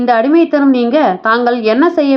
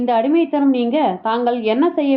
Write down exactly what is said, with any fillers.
இந்த அடிமைத்தனம் நீங்க தாங்கள் என்ன செய்ய